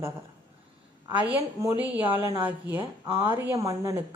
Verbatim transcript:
iron மொழியாளனாகிய ஆரிய மன்னனுக்கு